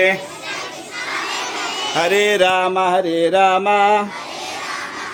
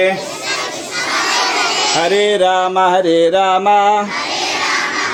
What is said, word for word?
Hare Rama, Hare Rama,